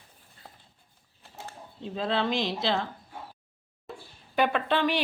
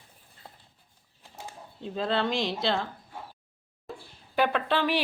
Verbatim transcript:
এবারে আমি এটা পেপারটা আমি